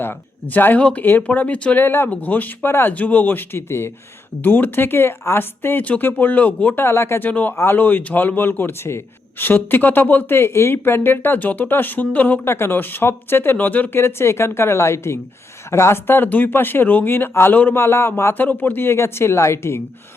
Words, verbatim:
যাই হোক, এরপর আমি চলে এলাম ঘোষপাড়া যুবগোষ্ঠীতে। দূর থেকে আসতেই চোখে পড়লো গোটা এলাকা যেন আলোয় ঝলমল করছে। সত্যি কথা বলতে এই প্যান্ডেলটা যতটা সুন্দর হোক না কেন, সবচেয়ে নজর কেড়েছে এখানকার লাইটিং। রাস্তার দুই পাশে রঙিন আলোর মালা, মাথার উপর দিয়ে গেছে লাইটিং।